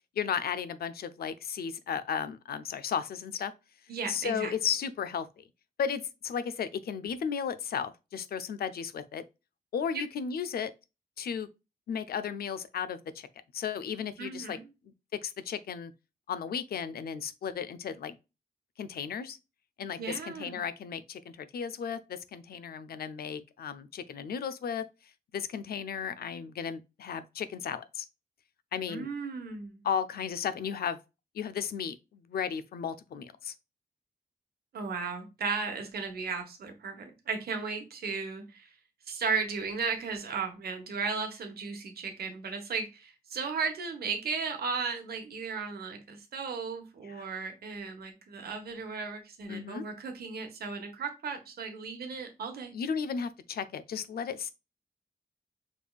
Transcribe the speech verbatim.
You're not adding a bunch of, like, seas uh, um, I'm sorry, sauces and stuff. Yes, So, it's exactly. super healthy. But it's so like I said, it can be the meal itself, just throw some veggies with it, or Yep. you can use it to make other meals out of the chicken. So, even if you just, like, Mhm. fix the chicken on the weekend and then split it into, like, containers, and, like, this container Yeah. I can make chicken tortillas with, this container I'm gonna make, um, chicken and noodles with, this container I'm gonna have chicken salads. I mean, Mm. all kinds of stuff, and you have you have this meat ready for multiple meals. Oh, wow. That is gonna be absolutely perfect. I can't wait to start doing that 'cause, oh, man, do I love some juicy chicken, but it's, like, so hard to make it on, like, either on, like, the stove Yeah. or in, like, the oven or whatever 'cause then I'm Mhm. overcooking it, so in a crock pot, just, like, leaving it all day. You don't even have to check it, just let it s